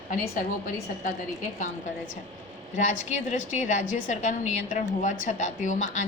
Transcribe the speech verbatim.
અને સર્વોપરી સત્તા તરીકે કામ કરે છે. રાજકીય દ્રષ્ટિએ રાજ્ય સરકારનું નિયંત્રણ હોવા છતાં તેઓમાં